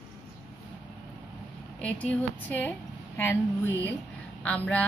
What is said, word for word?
এটি হচ্ছে hand wheel. আমরা